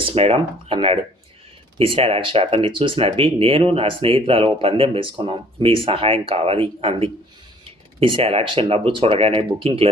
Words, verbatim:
Madam అన్నాడు. విశాలాక్షి అతన్ని చూసి నవ్వి, నేను నా స్నేహితురాలు ఓ పందెం వేసుకున్నాం, మీ సహాయం కావాలి అంది. విశాలాక్షి నవ్వు చూడగానే బుకింగ్